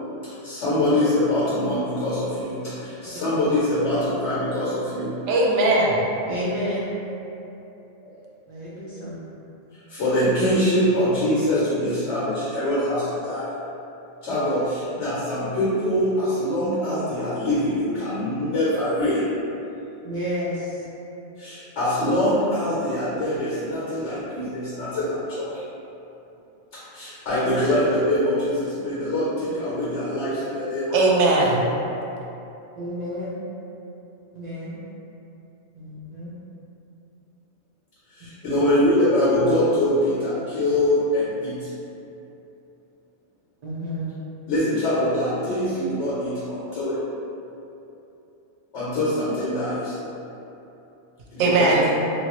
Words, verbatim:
Somebody is about to mourn because of you. Somebody is about to cry because of you. Amen. Amen. Maybe so. For the kingship of Jesus to be established, Herod has to die. Child God, there are some people, as long as they are living, you can never reign. Yes. As long as they are there, there's nothing like peace, there's nothing like joy. I declare in the name of Jesus, may the Lord take away their lives in the name of Amen. Amen. Amen. Mm-hmm. You know, when you read the Bible, God told Peter, kill and eat. Mm-hmm. Listen, child, there are things you will not eat until it, until something dies. Amen.